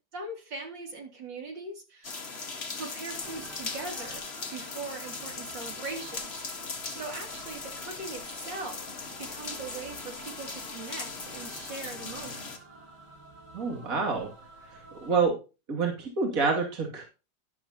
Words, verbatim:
Some families and communities prepare foods together before important celebrations. So actually, the cooking itself becomes a way for people to connect and share the moment. Oh, wow. Well, when people gather to c-